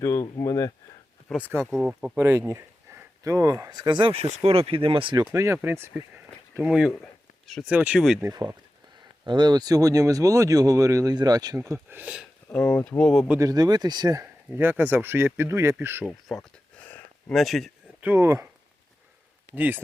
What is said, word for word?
в мене проскакував в попередніх, то сказав, що скоро піде масльок. Ну я, в принципі, думаю, що це очевидний факт. Але от сьогодні ми з Володією говорили, із Радченко. От, Вова, будеш дивитися, я казав, що я піду, я пішов, факт. Значить, то дійсно